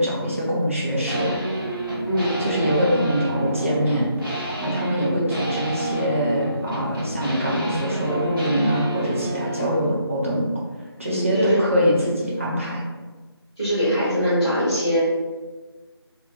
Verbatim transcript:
找一些共学社，嗯，就是也会碰头见面，啊，他们也会组织一些啊，像你刚刚所说的露营啊，或者其他交流的活动，这些都可以自己安排。就是给孩子们找一些